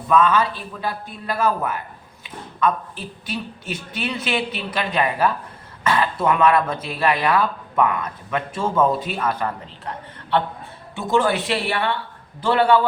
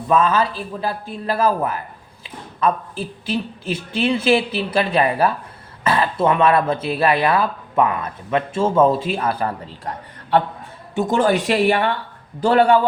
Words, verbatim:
बाहर एक बटा तीन लगा हुआ है। अब इस तीन इस तीन से तीन कट जाएगा तो हमारा बचेगा यहाँ पाँच। बच्चों बहुत ही आसान तरीका है। अब टुकड़ों ऐसे यहाँ दो लगा हुआ